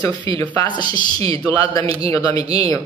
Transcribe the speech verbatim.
Seu filho faça xixi do lado do amiguinho ou do amiguinho,